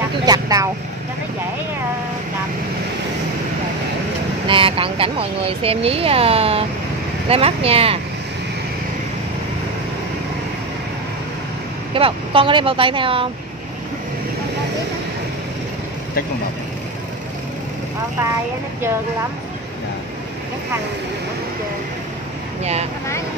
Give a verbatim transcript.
Chưa chặt đầu cho nó dễ cầm. Nè, cận cảnh mọi người xem nhí uh, lấy mắt nha. Cái bao, con có đem bao tay theo không? Chắc con một. Bao tay nó trơn lắm. Dạ. Cái khăn nó cũng trơn. Dạ.